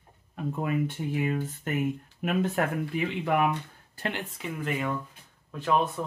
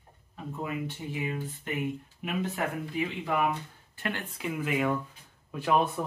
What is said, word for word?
I'm going to use the number seven Beauty Balm Tinted Skin Veil, which also